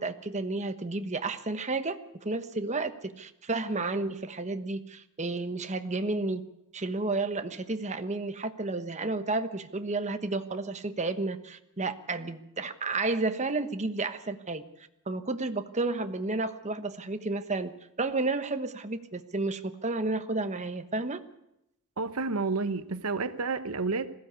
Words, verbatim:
متأكدة إن هي هتجيب لي أحسن حاجة، وفي نفس الوقت فاهمة عني في الحاجات دي. إيه، مش هتجاملني، مش اللي هو يلا، مش هتزهق مني حتى لو زهقانة وتعبت، مش هتقولي يلا هاتي ده وخلاص عشان تعبنا. لا، بت... عايزة فعلا تجيب لي أحسن حاجة. فما كنتش بقتنع بإن أنا أخد واحدة صاحبتي مثلا، رغم إن أنا بحب صاحبتي، بس مش مقتنعة إن أنا أخدها معايا، فاهمة؟ اه فاهمة والله. بس اوقات بقى الاولاد